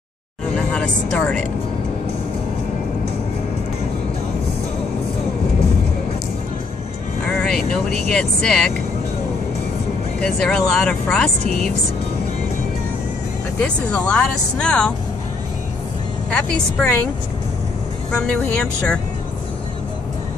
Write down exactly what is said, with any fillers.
I don't know how to start it. Alright, nobody gets sick because there are a lot of frost heaves. But this is a lot of snow. Happy spring from New Hampshire.